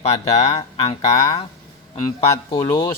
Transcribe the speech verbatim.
pada angka empat puluh